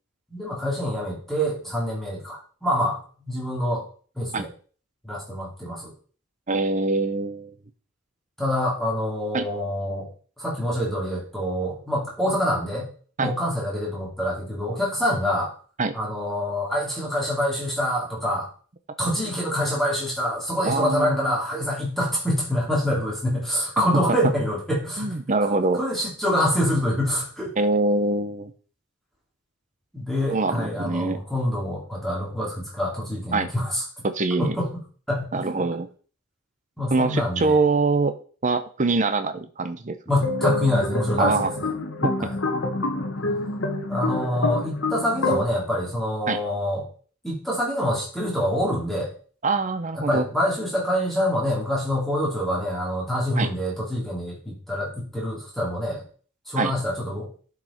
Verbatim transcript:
で、まあ、会社員辞めてさんねんめか。まあまあ、自分のペースではい。やらせてもらってます。えー、ただ、あのはい。ーさっき申し上げた通り、えっと、まあ、大阪なんで、はい。もう関西だけでと思ったら、結局お客さんが、はい。あのー愛知県の会社買収したとか、栃木県の会社買収した、そこで人が取られたら、あ萩さん行ったってみたいな話になるとですね、断れないので、なるほど。これで出張が発生するという。えー、で、そうなんではい、あの、すね。今度もまたろくがつふつか、栃木県に行きはい。ますって。栃木に。なるほど。まあ、そんその出なんで、張は苦にならない感じですか？全くいないですね。もちろん大好きですね。ああはい。あのー行った先でもね、やっぱりそはい。の、行った先でも知ってる人がおるんで、ああ、なるやっぱりほど。買収した会社もね、昔の工場長がね、あの、単身赴任はい。で栃木県で行ったら、行ってる、そしたらもうね、商はい。談したらちょっと